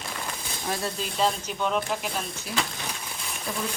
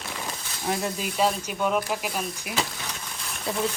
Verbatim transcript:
আমি তো দুইটা আনছি, বড় প্যাকেট আনছি। তারপর